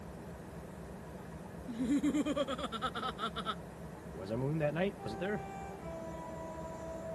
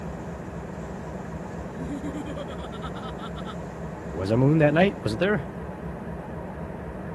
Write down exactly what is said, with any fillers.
Was a moon that night? Was it there?